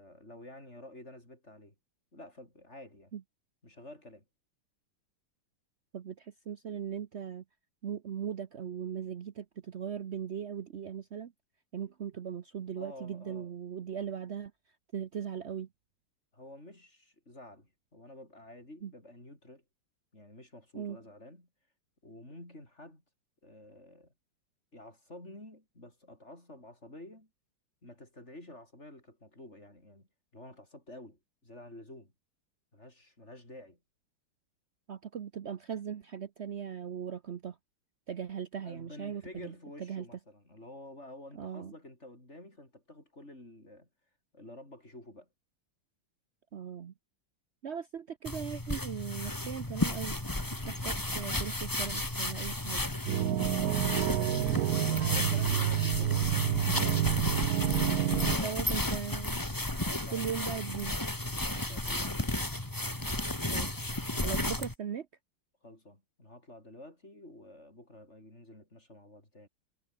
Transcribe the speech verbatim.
لو يعني رأيي ده انا ثبت عليه. لا فعادي يعني، مش هغير كلامي. طب بتحس مثلا ان انت مو- مودك او مزاجيتك بتتغير بين دقيقة ودقيقة مثلا؟ يعني ممكن تبقى مبسوط دلوقتي اه جدا اه. والدقيقة اللي بعدها ت- تزعل قوي. هو مش زعل، هو انا ببقى عادي، ببقى نيوترال، يعني مش مبسوط ولا مم. زعلان. وممكن حد آه، يعصبني، بس اتعصب عصبية ما تستدعيش العصبية اللي كانت مطلوبة، يعني يعني لو انا اتعصبت قوي زيادة عن اللزوم، ملهاش ملهاش داعي. اعتقد بتبقى مخزن حاجات تانية ورقمتها، تجاهلتها يعني، مش عارف بنفجر في وشه تجاهلتها. مثلا، اللي هو بقى هو انت اه. حظك انت قدامي، فانت بتاخد كل ال- اللي ربك يشوفه بقى. اه. لا بس انت كده يعني نفسيا تمام قوي، مش محتاج تروح للثيرابيست ولا اي حاجة. هو الكلام ده معاك بالظبط. خلاص انت كل ماشي يا يوم بقى عم، تجيلي. ماشي هكلمك تاني. ماشي. خلاص بكرة استناك. خلصان، انا هطلع دلوقتي وبكره هبقى اجي ننزل نتمشى مع بعض تاني.